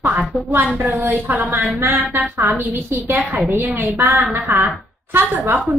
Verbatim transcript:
ฝาดทุกวันเลยทรมานมากนะคะมีวิธีแก้ไขได้ยังไงบ้างนะคะถ้าเกิดว่าคุณ